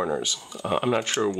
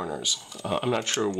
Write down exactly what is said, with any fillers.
foreigners. Uh, I'm not sure